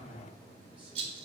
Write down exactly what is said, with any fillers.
(no speech)